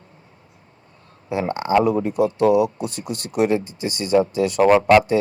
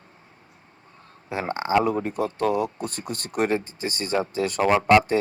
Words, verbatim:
দেখেন আলুগুলি কত কুচি কুচি করে দিতেছি যাতে সবার পাতে